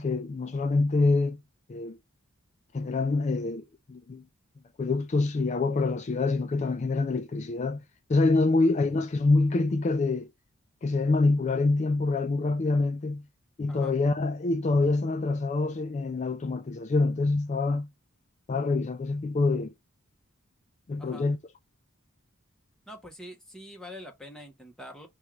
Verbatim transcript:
que no solamente eh, generan eh, acueductos y agua para las ciudades, sino que también generan electricidad. Entonces hay unas, muy, hay unas que son muy críticas, de, que se deben manipular en tiempo real muy rápidamente y todavía, y todavía están atrasados en, en la automatización. Entonces estaba, estaba revisando ese tipo de, de proyectos. No, pues sí, sí vale la pena intentarlo.